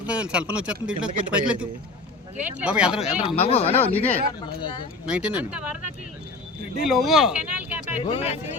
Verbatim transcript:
cell phone వచ్చేస్తుంది దీంట్లో కొంచెం పైకి లేదు బాబు ఎదురు ఎదురు బాబు హలో నీదే నైన్టీన్ అండి